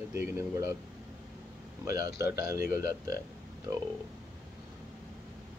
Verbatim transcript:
देखने में बड़ा मज़ा आता है, टाइम निकल जाता है। तो